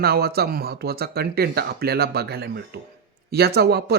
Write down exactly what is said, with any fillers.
नावाचा महत्त्वाचा कंटेंट आपल्याला बघायला मिळतो. याचा वापर